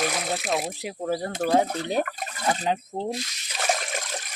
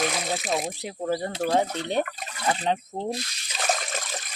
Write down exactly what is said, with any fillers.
বেগুন গাছে অবশ্যই প্রয়োজন, দোয়া দিলে আপনার ফুল